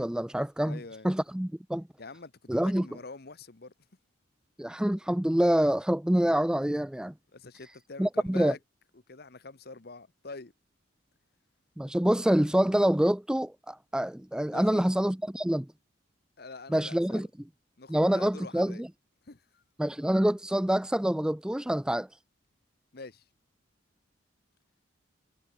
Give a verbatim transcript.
ولا مش عارف كام. ايوه ايوه. يا عم انت كنت بتحكي مع الأول مروان محسن برضه. يا عم الحمد لله، ربنا لا يعود على الايام يعني. بس عشان انت بتعمل لا طب كامباك وكده احنا خمسة أربعة طيب. ماشي، بص السؤال ده لو جاوبته أ- أ- انا اللي هسأله السؤال ده ولا انت؟ انا انا اللي ماشي، لو انا هسأل. لو نخرج انا جاوبت تعادل واحنا السؤال باقي. ده ماشي، لو انا جاوبت السؤال ده اكسب، لو ما جاوبتوش هنتعادل. ماشي.